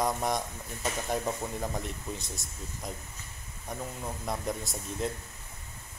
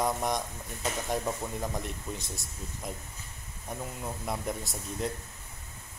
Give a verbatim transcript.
Uh, ma, yung pagkakaiba po nila, maliit po yung sa screw type. Anong number yung sa gilid?